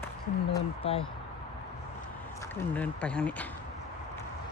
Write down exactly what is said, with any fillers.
ขึ้นเนินไปขึ้นเนินไปทางนี้